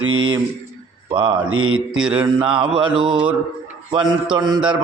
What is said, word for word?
ஸ்ரீ வாலி திருநாவலூர் வன் தொண்டர்